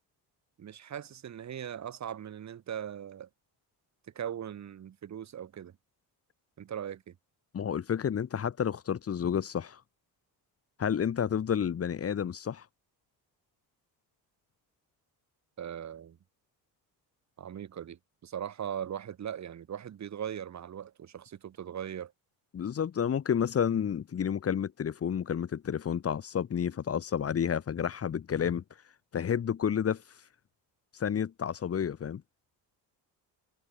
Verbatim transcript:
مش حاسس ان هي اصعب من ان انت تكون فلوس او كده. انت رأيك ايه؟ ما هو الفكرة ان انت حتى لو اخترت الزوجة الصح، هل انت هتفضل البني ادم الصح؟ آه عميقة دي بصراحة. الواحد لا يعني الواحد بيتغير مع الوقت وشخصيته بتتغير. بالظبط. أنا ممكن مثلا تجيني مكالمة تليفون، مكالمة التليفون تعصبني فتعصب عليها فاجرحها بالكلام، فهد كل ده في ثانية عصبية، فاهم؟